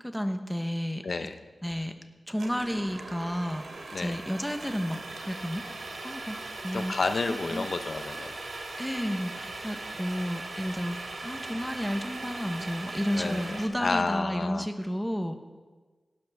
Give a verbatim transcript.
학교 다닐 때 네. 네 종아리가 네. 이제 여자애들은 막 되게 좀 예뻐하고 가늘고 이런 거 좋아하는 것 같아요. 예. 그러니까 뭐 예를 들어 "아 종아리 알 좀 봐." 하면서 막 이런 식으로 네. "무다리다." 이런 아. 식으로